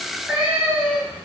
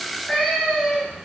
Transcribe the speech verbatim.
(no speech)